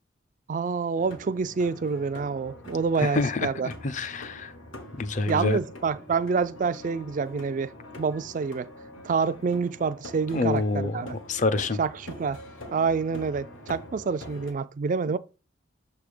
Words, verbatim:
A! Abi çok eskiye götürdü beni ha o. O da bayağı eskilerden. Güzel, güzel. Yalnız bak ben birazcık daha şeye gideceğim yine bir Babussa gibi. Tarık Mengüç vardı sevdiğim karakterlerden. O! Sarışın. Şakşuka. Aynen öyle. Çakma sarışın mı diyeyim artık bilemedim ama.